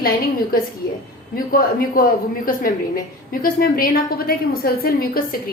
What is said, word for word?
Lining mucus की है, muco muco mucus membrane है। म्यूकस मेम्ब्रेन आपको पता है कि मुसलसल म्यूकस